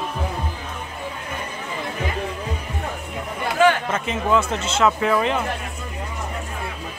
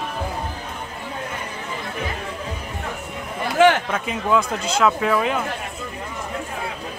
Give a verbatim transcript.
Pra quem gosta de chapéu aí, ó.